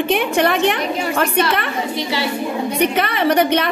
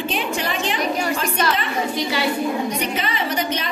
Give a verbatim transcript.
के चला गया और सिक्का सिक्का मतलब गिलास